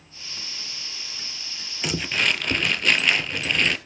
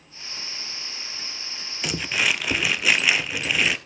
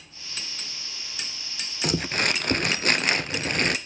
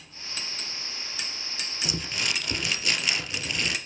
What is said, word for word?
(no speech)